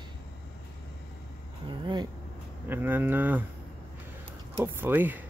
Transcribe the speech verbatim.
All right, and then uh, hopefully